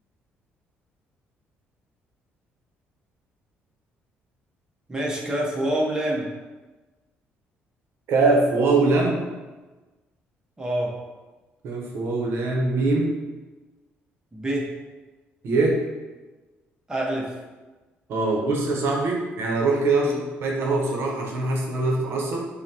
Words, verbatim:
ماشي، كاف واو لام. كاف واو لام. اه. كاف واو لام ميم. ب. ي. ألف. اه بص يا صاحبي، يعني اروح كده اشرب كوبايه قهوه بصراحه عشان حاسس ان انا بدات اتعصب.